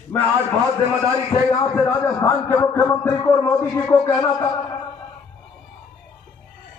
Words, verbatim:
मैं आज बहुत जिम्मेदारी से यहाँ से राजस्थान के मुख्यमंत्री को और मोदी जी को कहना था